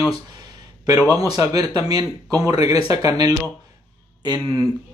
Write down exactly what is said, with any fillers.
Pero vamos a ver también cómo regresa Canelo en